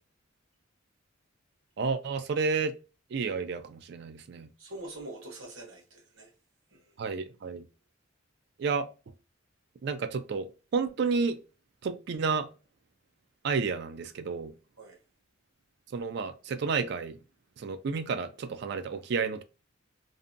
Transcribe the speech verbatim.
ああ、それ、いいアイデアかもしれないですね。そもそも落とさせないというね。うん、はい、はい。いや、なんかちょっと、本当に突飛なアイデアなんですけど、はい。そのまあ、瀬戸内海、その海からちょっと離れた沖合の